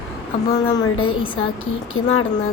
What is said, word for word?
അപ്പോൾ നമ്മളുടെ ഇസാക്കിക്ക് നടന്ന